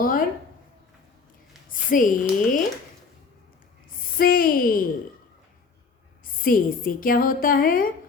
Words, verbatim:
और से से से से क्या होता है?